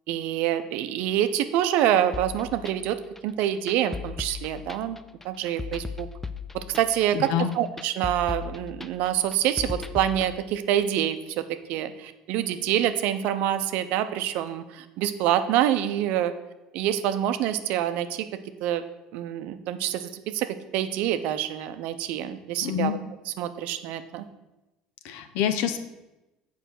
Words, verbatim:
И и эти тоже, возможно, приведет к каким-то идеям в том числе, да, также и "Фейсбук". Вот, кстати, как ты Да. смотришь на н на соцсети вот в плане каких-то идей? Всё-таки люди делятся информацией, да, причем бесплатно, и есть возможность, а, найти какие-то, м, в том числе зацепиться, какие-то идеи даже найти для себя. Вот Мгм. как ты смотришь на это? Я сейчас